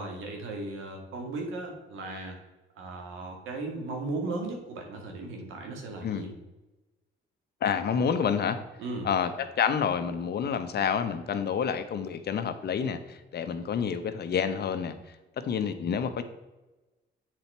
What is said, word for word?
Rồi, vậy thì, ờ, con hông biết á là, ờ, cái mong muốn lớn nhất của bạn ở thời điểm hiện tại nó sẽ là cái Ừm. gì? À, mong muốn của mình hả? Ừm. Ờ, chắc chắn rồi, mình muốn làm sao á mình cân đối lại cái công việc cho nó hợp lý nè, để mình có nhiều cái thời gian hơn nè. Tất nhiên thì nếu mà có